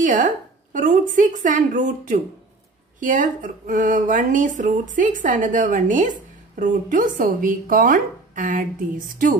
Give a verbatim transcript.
Here root six and root two. Here uh, one is root six, another one is root two. So we can't add these two.